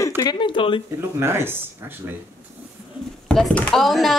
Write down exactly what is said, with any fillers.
Look at my dolly. It looks nice, actually. Let's see. Oh no!